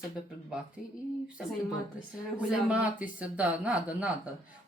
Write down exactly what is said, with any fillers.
себе придбати і все займатися регулярно. Займатися, да, надо, надо.